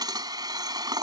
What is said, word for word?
(no speech)